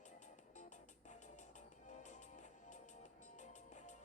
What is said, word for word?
(no speech)